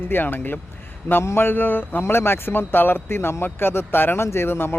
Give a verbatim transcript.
India ആണെങ്കിലും നമ്മൾ നമ്മളെ മാക്സിമം തളർത്തി നമുക്കത് തരണം ചെയ്ത് നമ്മൾ